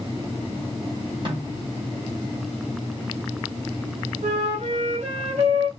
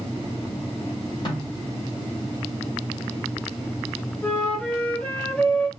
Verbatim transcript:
(no speech)